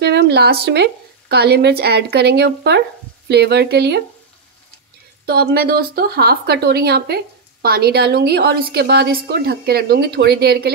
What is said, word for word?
फिर हम लास्ट में काली मिर्च ऐड करेंगे ऊपर फ्लेवर के लिए। तो अब मैं दोस्तों हाफ कटोरी यहाँ पे पानी डालूंगी और इसके बाद इसको ढक के रख दूंगी थोड़ी देर के लिए।